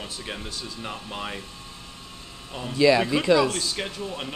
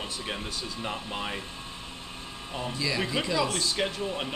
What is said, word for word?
Once again, this is not my... Um, yeah, we could because... probably schedule another...